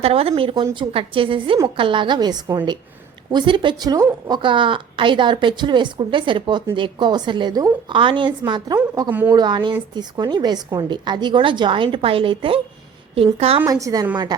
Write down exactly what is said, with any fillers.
తర్వాత మీరు కొంచెం కట్ చేసేసి ముక్కల్లాగా వేసుకోండి. ఉసిరి పెచ్చులు ఒక ఐదారు పెచ్చులు వేసుకుంటే సరిపోతుంది, ఎక్కువ అవసరం లేదు. ఆనియన్స్ మాత్రం ఒక మూడు ఆనియన్స్ తీసుకొని వేసుకోండి. అది కూడా జాయింట్ పాయలు అయితే ఇంకా మంచిదన్నమాట.